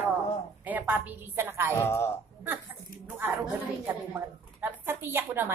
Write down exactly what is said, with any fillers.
Oh, kaya pabilisan na kaya. Uh, Nung araw gano'n kami mga... Sa tiyak ko naman,